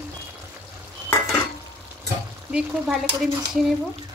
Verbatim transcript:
দিয়ে খুব ভালো করে মিশিয়ে নেব।